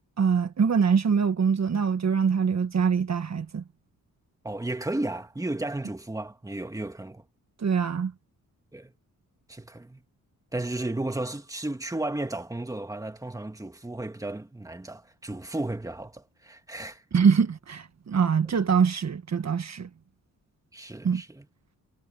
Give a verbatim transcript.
呃，如果男生没有工作，那我就让他留家里带孩子。哦，也可以啊，也有家庭主妇啊，也有也有看过，对啊，对，是可以的。但是就是如果说是是去外面找工作的话，那通常主夫会比较难找，主妇会比较好找。啊，这倒是，这倒是，嗯。是是，